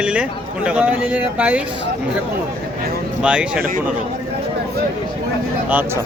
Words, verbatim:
বাইশ, এটা পনেরো। আচ্ছা,